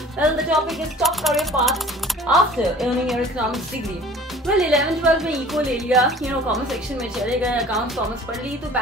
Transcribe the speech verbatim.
Well, the topic is top career paths after earning your economics degree. Well, eleven twelve में eco ले लिया, you know, commerce section में चले गए, accounts commerce पढ़ ली, तो